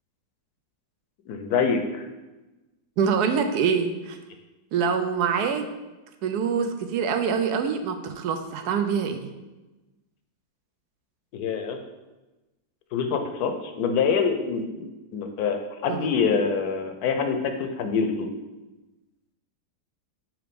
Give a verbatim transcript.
ازيك؟ بقول لك ايه؟ لو معاك فلوس كتير قوي قوي قوي ما بتخلصش، هتعمل بيها ايه؟ ياه، فلوس ما بتخلصش مبدئيا. م- م- آه، حد مم. ي- آه، اي حد محتاج فلوس هديله فلوس.